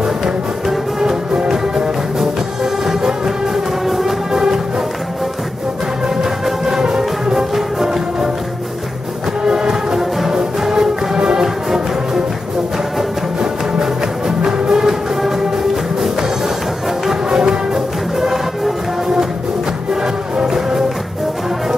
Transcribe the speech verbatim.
(no speech)